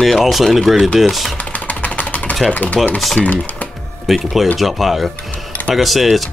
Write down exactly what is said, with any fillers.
They also integrated this. You tap the buttons to make you play a jump higher. Like I said, it's